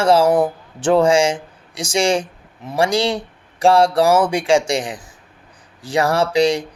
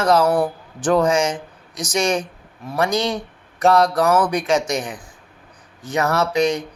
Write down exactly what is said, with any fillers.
गांव जो है इसे मनी का गांव भी कहते हैं। यहाँ पे